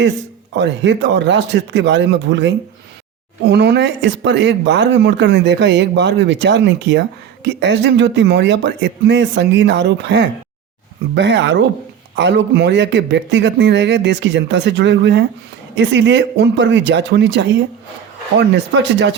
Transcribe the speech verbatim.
देश और हित और राष्ट्र हित के बारे में भूल गई। उन्होंने इस पर एक बार भी मुड़कर नहीं देखा, एक बार भी विचार नहीं किया कि एसडीएम ज्योति मौर्य पर इतने संगीन आरोप हैं। वह आरोप आलोक मौर्य के व्यक्तिगत नहीं रह गए, देश की जनता से जुड़े हुए हैं, इसीलिए उन पर भी जांच होनी चाहिए और निष्पक्ष जांच